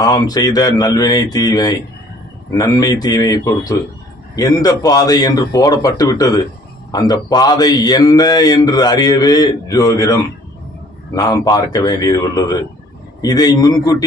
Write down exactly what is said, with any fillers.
நாம் செய்த நல்வினை தீவினை நன்மை தீமையை பொறுத்து எந்த பாதை என்று போடப்பட்டு விட்டது. அந்த பாதை என்ன என்று அறியவே ஜோதிடம் நாம் பார்க்க வேண்டியது உள்ளது. இதை முன்கூட்டி